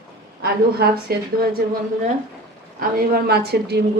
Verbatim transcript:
আলু হাফ সেদ্ধ হয়েছে বন্ধুরা। আমি এবার মাছের ডিমগুলো